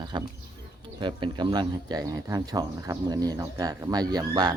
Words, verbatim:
นะครับเพื่อเป็นกำลังใจให้ทางช่องนะครับเมื่อนี้น้องกาก็มาเยี่ยมบ้าน